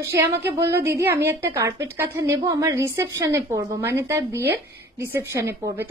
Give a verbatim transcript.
সে আমাকে বলল দিদি আমি একটা কার্পেট কাঁথা নেব, আমার রিসেপশনে পরবো, মানে তার বিয়ের রিসেপশনে পরবে।